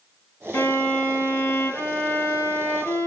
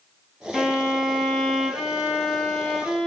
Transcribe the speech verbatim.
(no speech)